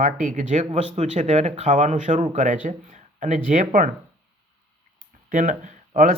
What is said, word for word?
માટી કે જે વસ્તુ છે તેને ખાવાનું શરૂ કરે છે અને જે પણ તેના અળસિયા